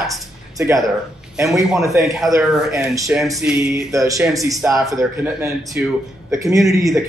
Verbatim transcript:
together. And we want to thank Heather and Shamsi, the Shamsi staff, for their commitment to the community, the